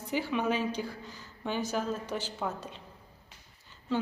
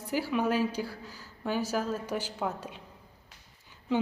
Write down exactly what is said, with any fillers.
цих маленьких ми взяли той шпатель.